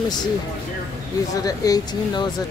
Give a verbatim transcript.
Let me see. These are the eighteen. Those are